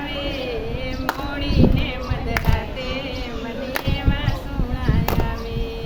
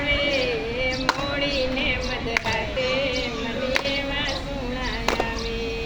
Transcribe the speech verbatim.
મોડીને મધરાતે